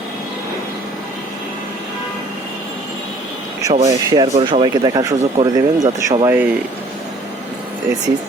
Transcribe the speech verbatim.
সবাই শেয়ার করে সবাইকে দেখার সুযোগ করে দেবেন, যাতে সবাই এসি